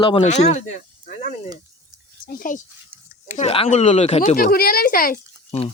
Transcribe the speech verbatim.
লবণ হইছিল আঙ্গুল লই খাইতে বল হুম